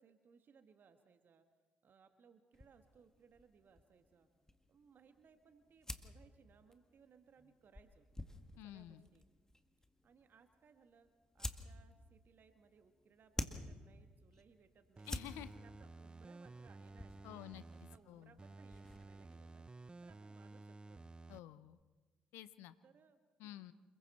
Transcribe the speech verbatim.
असेल, तुळशीला दिवा असायचा, आपला उकिरडा असतो उकिरड्याला दिवा असायचा, माहीत नाही पण ते बघायची ना, मग ते नंतर आम्ही करायचो सगळ्या गोष्टी. आणि आज काय झालं, आपल्या सिटी लाईफमध्ये उकिरडा पण भेटत नाही, चुलही भेटत नाही, पण आपला उंबरा मात्र आहे ना. हो, नक्कीच. आता हो, उंबरा पण नाही आहे म्हणायला गेलं तर. तर आपण मानू शकतो. हो. तेच ना. तर हं.